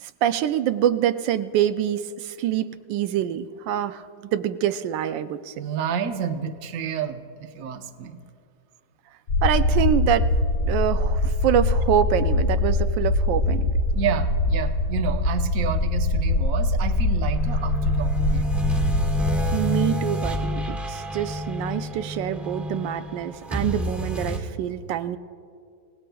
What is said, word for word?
Especially the book that said babies sleep easily. Ah, the biggest lie, I would say. Lies and betrayal, if you ask me. But I think that uh, full of hope anyway. That was the full of hope anyway. Yeah, yeah. You know, as chaotic as today was, I feel lighter after talking to you. Me too, buddy. It's just nice to share both the madness and the moment that I feel tiny.